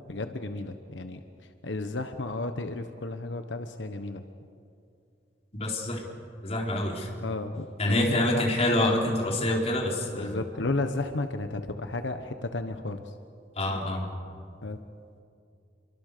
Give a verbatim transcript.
بجد جميلة يعني. الزحمة اه تقرف كل حاجة وبتاع، بس هي جميلة. بس زحمه زحمه قوي. اه يعني هي في اماكن حلوه واماكن تراثيه وكده بس. بالظبط، لولا الزحمة كانت هتبقى حاجة حتة تانية خالص. اه اه.